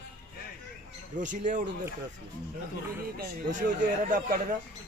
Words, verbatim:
রশি লিয়ে উঠে দেখতে পাচ্ছি রশি ওই যে এরা ডাব কাটে না